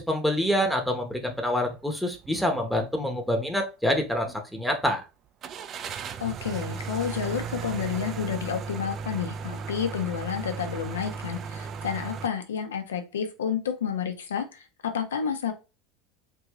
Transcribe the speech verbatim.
pembelian atau memberikan penawaran khusus bisa membantu mengubah minat jadi transaksi nyata. Oke, kalau jalur ke pembelian sudah dioptimalkan nih, tapi penjualan tetap belum naik kan? Cara apa yang efektif untuk memeriksa apakah masa